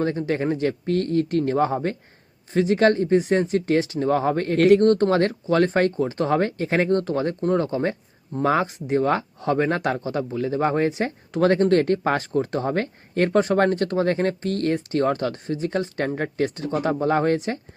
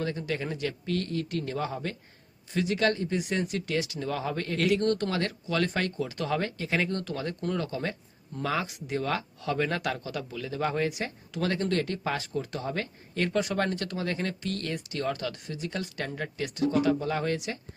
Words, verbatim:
আমাদের কিন্তু এখানে যে পিইটি নেওয়া হবে, ফিজিক্যাল এফিসিয়েন্সি টেস্ট নেওয়া হবে, এটি কিন্তু তোমাদের কোয়ালিফাই করতে হবে। এখানে কিন্তু তোমাদের কোনো রকমের মার্কস দেওয়া হবে না, তার কথা বলে দেওয়া হয়েছে। তোমাদের কিন্তু এটি পাস করতে হবে। এরপর সবার নিচে তোমাদের এখানে পিএসটি অর্থাৎ ফিজিক্যাল স্ট্যান্ডার্ড টেস্টের কথা বলা হয়েছে।